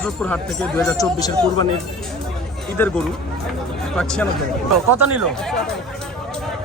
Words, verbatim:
যোধপুর হাট থেকে দুই হাজার চব্বিশের কুরবানির ঈদের গরু ছিয়ানব্বই কত নিল?